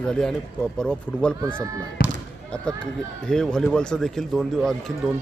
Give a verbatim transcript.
झाली आणि परवा फुटबॉल पण संपला. आता क्रिकेट हे व्हॉलीबॉलचं देखील दोन दिवस आणखीन दोन